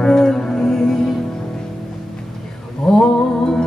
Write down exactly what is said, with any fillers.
Oh